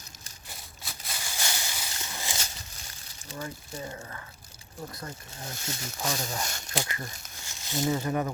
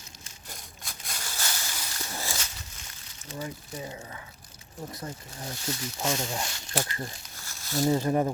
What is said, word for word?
right there. Looks like uh, it could be part of a structure. And there's another